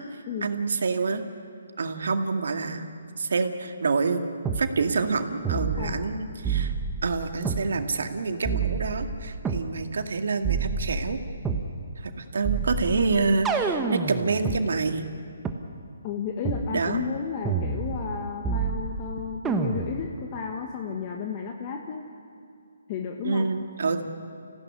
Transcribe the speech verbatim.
Ừm. Anh sale á, ờ, hông, hông gọi là sale, đội phát triển sản phẩm, ờ, là À. ảnh ờ, anh sẽ làm sẵn những cái mẫu đó, thì mày có thể lên mày tham khảo, hoặc là tao có thể, ơ, recommend cho mày. Ừ, thì ý là tao Đó. cũng muốn là, kiểu, à, tao tao tao yêu được yêu thích của tao á, xong rồi nhờ bên mày lắp ráp á, thì được, đúng hông? Ừm, ừ.